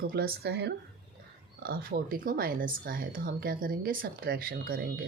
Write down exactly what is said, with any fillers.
को प्लस का है ना और फोर्टी को माइनस का है, तो हम क्या करेंगे, सब्ट्रैक्शन करेंगे।